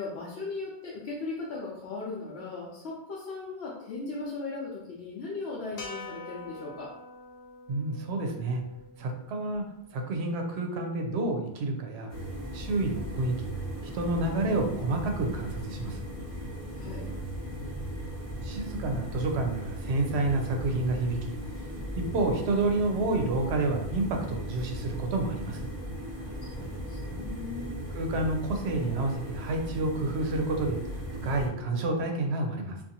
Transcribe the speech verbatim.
場所によって受け取り方が変わるなら、作家さんは展示場所を選ぶときに何を大事にされてるんでしょうか？うん、そうですね。作家は作品が空間でどう生きるかや周囲の雰囲気、人の流れを細かく観察します。はい。静かな図書館では繊細な作品が響き、一方、人通りの多い廊下ではインパクトを重視することもあります。そうですね。空間の個性に合わせて配置を工夫することで深い鑑賞体験が生まれます。